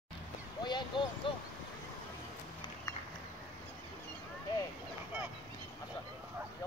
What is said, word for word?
Oh yeah, go, go. Okay. Masuk.